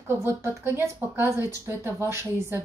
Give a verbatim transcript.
Вот под конец показывает, что это ваша изобилие.